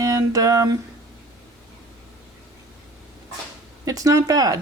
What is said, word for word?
And um, it's not bad.